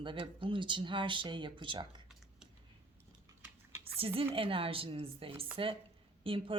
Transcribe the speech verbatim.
ve bunun için her şeyi yapacak. Sizin enerjinizde ise imparator